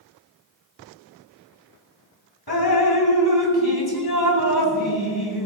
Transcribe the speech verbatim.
Elle qui tient ma vie